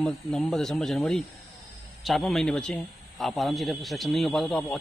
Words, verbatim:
नवंबर दिसंबर जनवरी चार पाँच महीने बचे हैं, आप आराम से सेक्शन नहीं हो पाता तो आप